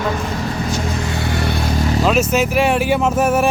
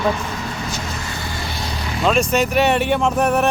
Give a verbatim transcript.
ನೋಡಿ ಸ್ನೇಹಿತರೆ, ಅಡುಗೆ ಮಾಡ್ತಾ ಇದ್ದಾರೆ.